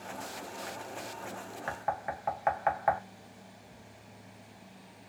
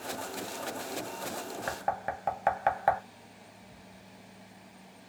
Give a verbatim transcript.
(no speech)